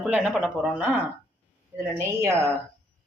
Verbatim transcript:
அதுக்குள்ளே என்ன பண்ண போகிறோம்னா இதில் நெய்யை